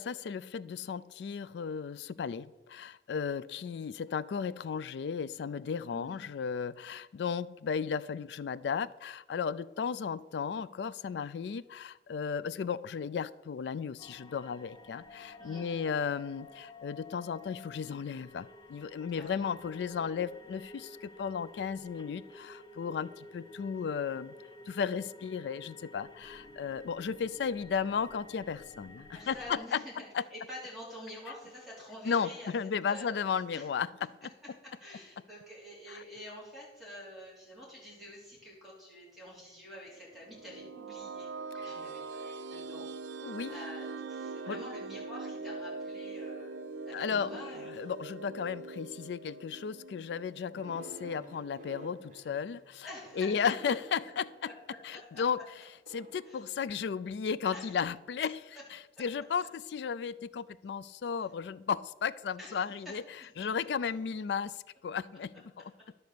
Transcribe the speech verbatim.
Ça, c'est le fait de sentir, heu, ce palais, heu, qui c'est un corps étranger et ça me dérange, heu, donc bah, il a fallu que je m'adapte. Alors de temps en temps encore, ça m'arrive, heu, parce que bon, je les garde pour la nuit aussi, je dors avec, hein, Mmh mh. mais hem, heu, de temps en temps, il faut que je les enlève. Il v mais vraiment, il faut que je les enlève, ne fût-ce que pendant quinze minutes pour un petit peu tout, heu, tout faire respirer, je ne sais pas. Heu, bon, je fais ça évidemment quand il y a personne, hein. Seule et pas devant ton miroir, c'est ça? Ça te Non, renverrait à je ne fais cette, pas ça heu devant le miroir. donc et et et en fait, heu, finalement, tu disais aussi que quand tu étais en visio avec cette amie, tu avais oublié que tu n'avais plus dedans. Oui. Heu, c'est Oui. vraiment le miroir qui t'a rappelé, heu, la bonne Alors, humeur? heu, bon, je dois quand même préciser quelque chose, que j'avais déjà commencé à prendre l'apéro toute seule et donc c'est peut-être pour ça que j'ai oublié quand il a appelé. Parce que je pense que si j'avais été complètement sobre, je ne pense pas que ça me soit arrivé. J'aurais quand même mis le masque, quoi, mais bon.